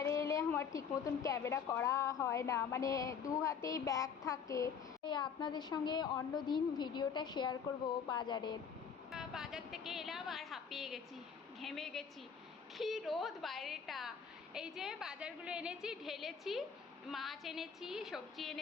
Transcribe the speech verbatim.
এলে আমার ঠিক মতন ক্যামেরা করা হয় না, মানে দু হাতেই ব্যাগ থাকে। আপনাদের সঙ্গে অন্য দিন ভিডিওটা শেয়ার করব বাজারের। বাজার থেকে এলাম আর হাঁপিয়ে গেছি, ঘেমে গেছি, কি রোদ বাইরেটা। এই যে বাজারগুলো এনেছি, ঢেলেছি, মাছ এনেছি, সবজি এনেছি।